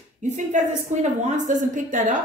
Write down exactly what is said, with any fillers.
You think that this Queen of Wands doesn't pick that up?